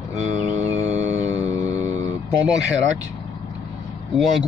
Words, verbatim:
euh, pendant le Hirak, où un